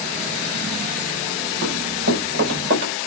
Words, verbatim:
(no speech)